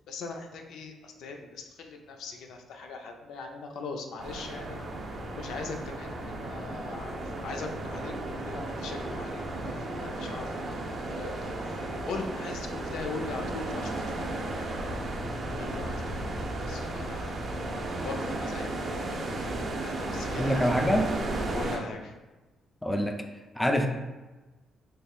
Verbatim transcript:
بس أنا محتاج إيه، أست أستقل بنفسي كده، أفتح حاجة لحد يعني أنا خلاص معلش يعني مش عايزك كمان، أنا عايزك تبقى ما فيش مش عارف. قول لي عايز تقول كده قول لي على طول مش مشكلة. بس كده. برضه زي بس اقول لك كده على حاجه. قول لي على حاجة. اقول لك، عارف